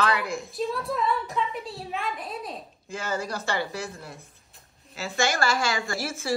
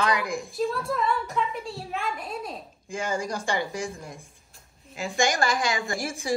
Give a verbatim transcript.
artist. She wants her own company and I'm in it. Yeah, they're going to start a business. And Sayla has a YouTube